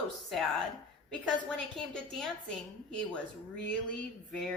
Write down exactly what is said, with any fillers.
sad because when it came to dancing, he was really very